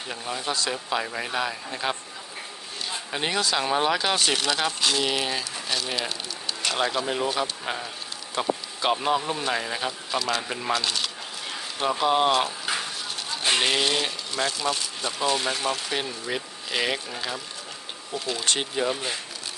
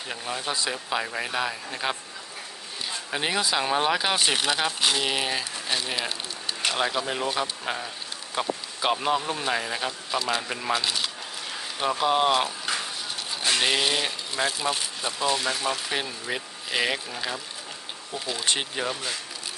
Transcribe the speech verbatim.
อย่างน้อยก็เซฟไฟไว้ได้นะครับอันนี้เขาสั่งมาหนึ่งร้อยเก้าสิบนะครับมีอันนี้อะไรก็ไม่รู้ครับกรอบกรอบนอกนุ่มในนะครับประมาณเป็นมันแล้วก็อันนี้แม็กมัฟดับเบิลแม็กมัฟฟินวิดเอ็กนะครับโอ้โหชีสเยิ้มเลย